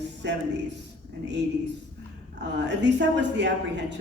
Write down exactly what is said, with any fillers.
seventies and eighties. Uh, at least that was the apprehension.